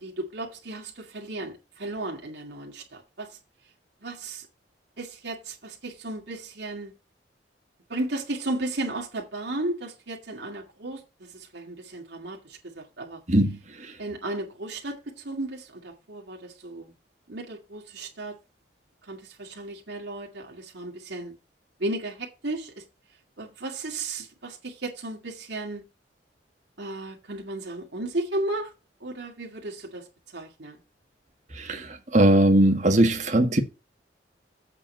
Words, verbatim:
die du glaubst, die hast du verlieren, verloren in der neuen Stadt. Was, was ist jetzt, was dich so ein bisschen, bringt das dich so ein bisschen aus der Bahn, dass du jetzt in einer Groß, das ist vielleicht ein bisschen dramatisch gesagt, aber Mhm. in eine Großstadt gezogen bist und davor war das so mittelgroße Stadt, kanntest wahrscheinlich mehr Leute, alles war ein bisschen weniger hektisch. Ist, was ist, was dich jetzt so ein bisschen, äh, könnte man sagen, unsicher macht? Oder wie würdest du das bezeichnen? Ähm, also ich fand die